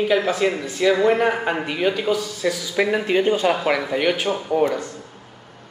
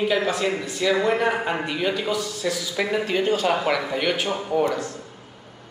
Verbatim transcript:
Al paciente, si es buena, antibióticos, se suspende antibióticos a las cuarenta y ocho horas.